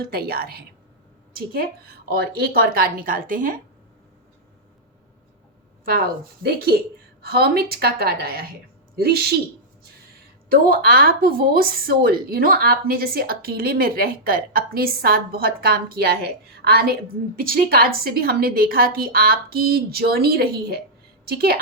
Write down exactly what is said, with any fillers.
तैयार है। ठीक है, और एक और कार्ड निकालते हैं। वाओ, देखिए हर्मिट का कार्ड आया है, ऋषि। तो आप वो सोल, यू नो, आपने जैसे अकेले में रहकर अपने साथ बहुत काम किया है। आने पिछले कार्ड से भी हमने देखा कि आपकी जर्नी रही है, ठीक है,